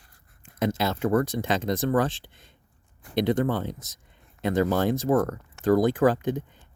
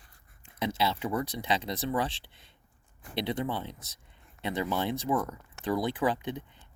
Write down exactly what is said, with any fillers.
And afterwards, antagonism rushed into their minds, and their minds were thoroughly corrupted,